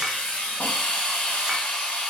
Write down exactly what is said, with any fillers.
(no speech)